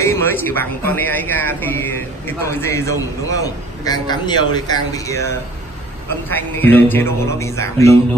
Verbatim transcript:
Mới chỉ bằng con ấy ra thì cái tôi dễ dùng đúng không? Càng cắm nhiều thì càng bị âm thanh chế độ nó bị giảm đi.